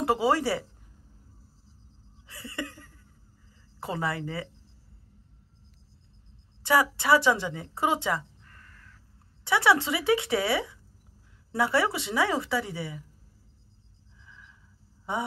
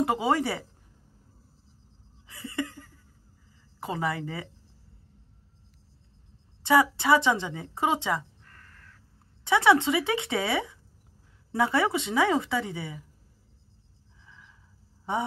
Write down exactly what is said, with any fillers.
とこおいで。来ないね。ちゃ、ちゃーちゃんじゃね。クロちゃん。ちゃーちゃん連れてきて。仲良くしないよ、二人で。あ